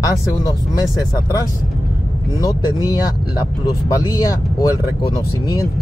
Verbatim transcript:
hace unos meses atrás no tenía la plusvalía o el reconocimiento